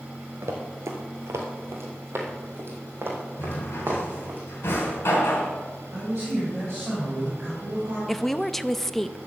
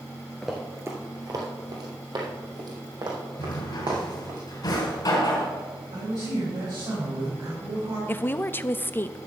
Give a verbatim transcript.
If we were to escape